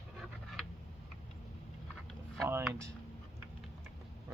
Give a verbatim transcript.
find